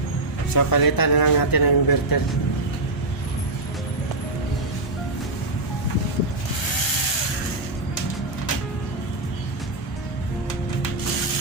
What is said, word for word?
So palitan na lang natin ang inverter.